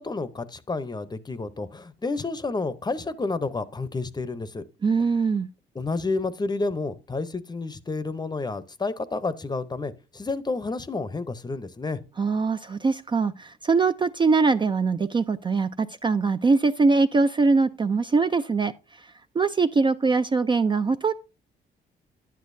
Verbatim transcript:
との価値観や出来事、伝承者の解釈などが関係しているんです。うーん。同じ祭りでも大切にしているものや伝え方が違うため、自然と話も変化するんですね。ああ、そうですか。その土地ならではの出来事や価値観が伝説に影響するのって面白いですね。もし記録や証言がほとん